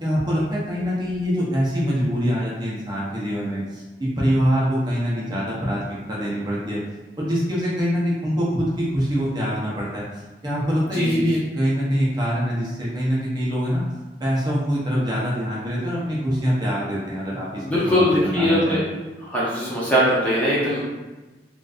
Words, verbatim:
क्या आपको लगता है कहीं न कहीं ये जो ऐसी मजबूरियाँ आ जाती है इंसान के जीवन में कि परिवार को कहीं न कहीं ज़्यादा प्राथमिकता देनी पड़ती है और जिसकी वजह से कहीं न कहीं उनको खुद की खुशी को त्यागना पड़ता है। क्या आपको लगता है जी, ये जी, भी एक कहीं न कहीं कारण है जिससे कहीं न कहीं कई लोग है ना पैसों की तरफ ज़्यादा ध्यान देते हैं और अपनी खुशियाँ त्याग देते हैं? अगर आप इस पे थोड़ा बिल्कुल कुछ बताना देखिए, अब चाहें। हर समस्या का मतलब ये है एक